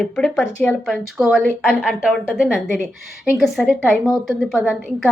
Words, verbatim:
ఎప్పుడే పరిచయాలు పంచుకోవాలి అని అంటూ ఉంటుంది నందిని. ఇంకా సరే టైం అవుతుంది పదండి ఇంకా